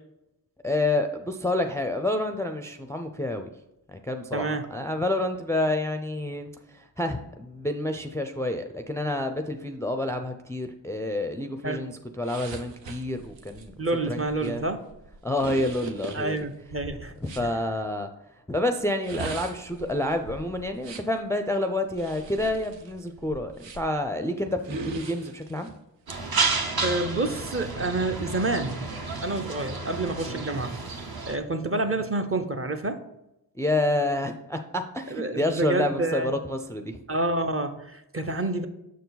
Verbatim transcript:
آه بص هقول لك حاجه، فالورانت انا مش متعمق فيها قوي يعني، كلام بصراحه. تمام. انا فالورانت بقى يعني ها بنمشي فيها شويه، لكن انا باتل فيلد اه بلعبها كتير. آه ليج اوف حلو. ليجندز كنت بلعبها زمان كتير، وكان لول، وصلت رانك اسمها لول فيها. صح؟ اه هي لول، اه هي دي. ايوه هي. ف فبس يعني الالعاب الشوت الالعاب عموما يعني انت فاهم، بقت اغلب وقتي يا كده يا بننزل كوره. انت ع- ليك انت في الفيديو جيمز بشكل عام؟ أه، بص انا زمان، انا وصغير قبل ما اخش الجامعه، أه، كنت بلعب لعبه اسمها كونكر، عارفها؟ يا دي اشهر لعبه بجد. في سايبرات مصر دي. اه كانت عندي